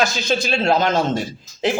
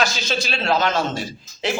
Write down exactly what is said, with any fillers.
শিষ্য ছিলেন রামানন্দের। এই